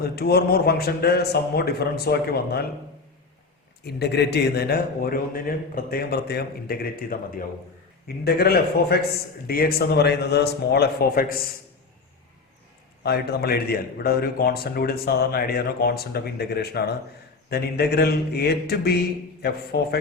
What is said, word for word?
Two or more ഫംഗ്ഷൻ്റെ സമ്മോ ഡിഫറൻസോ ഒക്കെ വന്നാൽ integrate ചെയ്യുന്നതിന് ഓരോന്നിനും പ്രത്യേകം പ്രത്യേകം ഇൻ്റഗ്രേറ്റ് ചെയ്താൽ മതിയാവും. Integral F of X D X എന്ന് പറയുന്നത് സ്മോൾ എഫ് ഓഫ് എക്സ് ആയിട്ട് നമ്മൾ എഴുതിയാൽ, ഇവിടെ ഒരു കോൺസ്റ്റന്റ് കൂടി സാധാരണ ഐഡിയ കോൺസ്റ്റന്റ് ഓഫ് ഇൻ്റഗ്രേഷൻ ആണ്. Then integral A to B F of